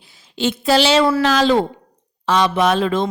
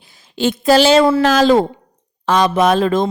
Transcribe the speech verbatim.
ఇక్కలే ఉన్నాలు. ఆ బాలుడు